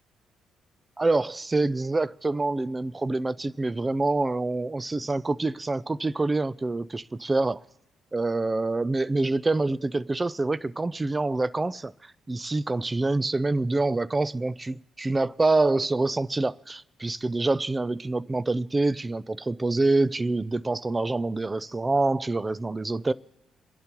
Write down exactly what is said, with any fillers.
Alors, c'est exactement les mêmes problématiques, mais vraiment, euh, on, on- c'est c'est un copier, c'est un copier-coller hein, que, que je peux te faire. Euh, mais, mais je vais quand même ajouter quelque chose. C'est vrai que quand tu viens en vacances, ici, quand tu viens une semaine ou deux en vacances, bon, tu, tu n'as pas euh, ce ressenti-là, puisque déjà, tu viens avec une autre mentalité, tu viens pour te reposer, tu dépenses ton argent dans des restaurants, tu restes dans des hôtels.